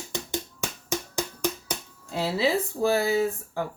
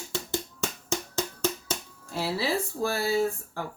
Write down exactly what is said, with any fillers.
And this was, of